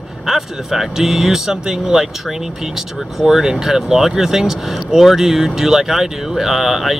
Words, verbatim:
after the fact? Do you use something like Training Peaks to record and kind of log your things, or do you do like I do? Uh, I